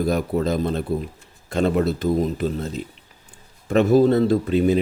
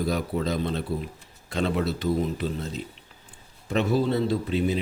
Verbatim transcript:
కూడా మనకు కనబడుతూ ఉంటున్నది. ప్రభువునందు ప్రియమైన